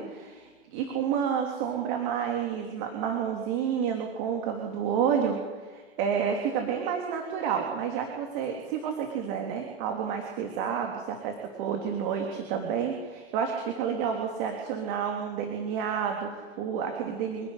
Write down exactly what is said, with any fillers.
e com uma sombra mais marronzinha no côncavo do olho, é, fica bem mais natural. Mas já que você, se você quiser, né, algo mais pesado, se a festa for de noite também, eu acho que fica legal você adicionar um delineado, o, aquele